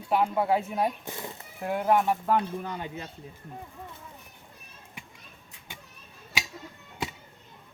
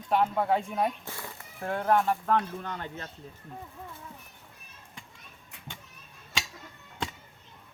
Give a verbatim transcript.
ताण बघायची नाही तर रानात दांडून आणायची असले.